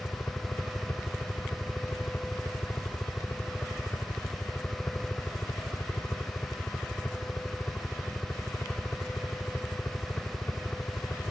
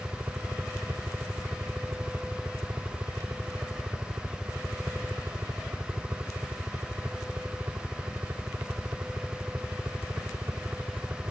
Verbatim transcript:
(no speech)